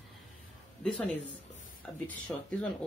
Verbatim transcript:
This one is a bit short. This one